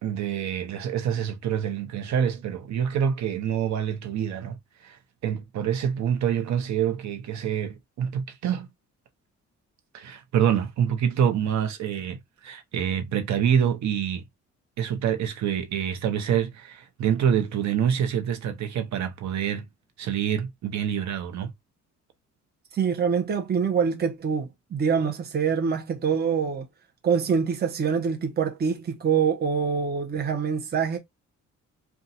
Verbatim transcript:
de las- estas estructuras delincuenciales, pero yo creo que no vale tu vida, ¿no? En- por ese punto yo considero que hay que ser un poquito, perdona, un poquito más eh, eh, precavido y eso tal, es que eh, establecer dentro de tu denuncia cierta estrategia para poder salir bien librado, ¿no? Sí, realmente opino igual que tú, digamos, hacer más que todo concientizaciones del tipo artístico o dejar mensajes